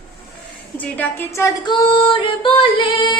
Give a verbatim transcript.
যেটাকে চাঁদ গৌর বলে।